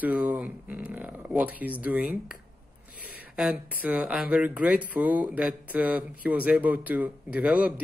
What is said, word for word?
to uh, what he's doing. And uh, I'm very grateful that uh, he was able to develop